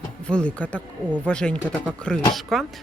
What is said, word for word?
велика, так, о, важенька така кришка.